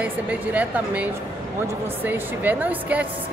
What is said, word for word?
receber diretamente onde você estiver. Não esquece de se inscrever.